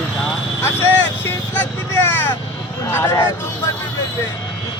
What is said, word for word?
আসে সেই ফ্ল্যাগ দিবে আরে তোমার দিবে